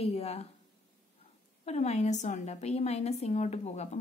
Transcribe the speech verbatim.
ചെയ്യുക, ഒരു മൈനസും ഉണ്ട്. അപ്പോൾ ഈ മൈനസ് ഇങ്ങോട്ട് പോകുക. അപ്പം